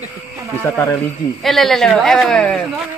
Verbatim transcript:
Wisata religi. Eh, le, le, le, eh, eh, eh.